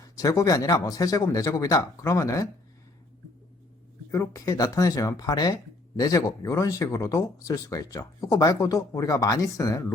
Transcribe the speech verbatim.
제곱이 아니라 뭐 세제곱, 네제곱이다. 그러면은 이렇게 나타내시면 팔의 네 제곱 이런 식으로도 쓸 수가 있죠. 이거 말고도 우리가 많이 쓰는